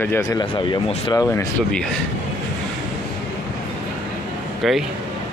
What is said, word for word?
Ya se las había mostrado en estos días. Ok.